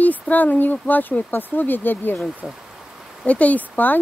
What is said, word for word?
Какие страны не выплачивают пособия для беженцев? Это Испания.